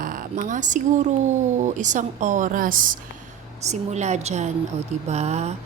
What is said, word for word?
mga siguro isang oras simula dyan, o diba?